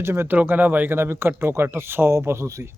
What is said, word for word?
ਵਿੱਚ ਮਿੱਤਰੋ ਕਹਿੰਦਾ ਬਾਈ ਕਹਿੰਦਾ ਵੀ ਘੱਟੋ ਘੱਟ ਸੌ ਪਸ਼ੂ ਸੀ।